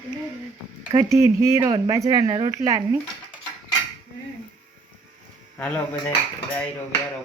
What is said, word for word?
કઢી hero ને બાજરાના રોટલા ની હાલો બધા ડાયરો વ્યારો